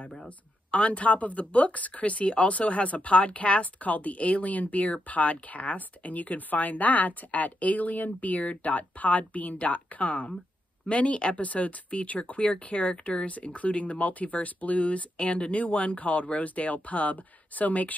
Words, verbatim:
eyebrows. On top of the books, Chrissy also has a podcast called the Alien Beer Podcast, and you can find that at alien beer dot podbean dot com. Many episodes feature queer characters, including the Multiverse Blues and a new one called Rosedale Pub, so make